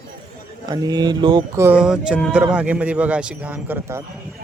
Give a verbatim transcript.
आणि लोक चंद्रभागेमध्ये बघा अशी घाण करतात.